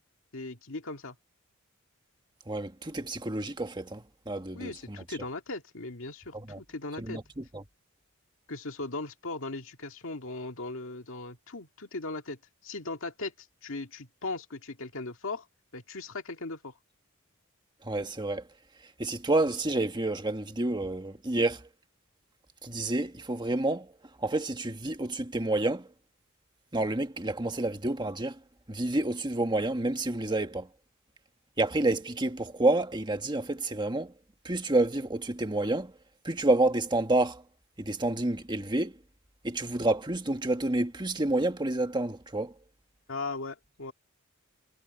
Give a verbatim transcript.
C'est qu'il est comme ça. Ouais, mais tout est psychologique en fait, hein. Ah, de, de Oui, se c'est tout est mentir. dans la tête, mais bien sûr, Vraiment, tout est dans la absolument tête. tout, quoi. Que ce soit dans le sport, dans l'éducation, dans, dans le, dans tout, tout est dans la tête. Si dans ta tête, tu es, tu penses que tu es quelqu'un de fort, ben, tu seras quelqu'un de fort. Ouais, c'est vrai. Et si toi, si j'avais vu, euh, je regardais une vidéo euh, hier qui disait, il faut vraiment, en fait, si tu vis au-dessus de tes moyens, non, le mec, il a commencé la vidéo par dire, vivez au-dessus de vos moyens, même si vous les avez pas. Et après, il a expliqué pourquoi, et il a dit, en fait, c'est vraiment, plus tu vas vivre au-dessus de tes moyens, plus tu vas avoir des standards et des standings élevés, et tu voudras plus, donc tu vas te donner plus les moyens pour les atteindre, tu vois. Ah ouais, ouais.